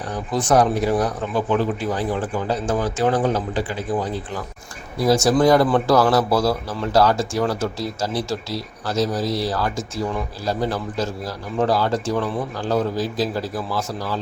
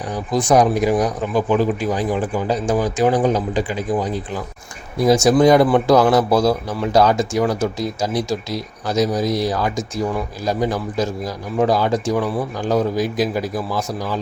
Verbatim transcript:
புதுசாக ஆரம்பிக்கிறவங்க ரொம்ப பொடுக்குட்டி வாங்கி வளர்க்க வேண்டாம். இந்த மாதிரி தீவனங்கள் நம்மள்கிட்ட கிடைக்கும், வாங்கிக்கலாம். நீங்கள் செம்மறியாடு மட்டும் வாங்கினா போதும். நம்மள்ட்ட ஆட்டு தீவன தொட்டி, தண்ணி தொட்டி, அதே மாதிரி ஆட்டு தீவனம் எல்லாமே நம்மள்ட்ட இருக்குங்க. நம்மளோட ஆட்டு தீவனமும் நல்ல ஒரு வெயிட் கெயின் கிடைக்கும். மாதம் நாலு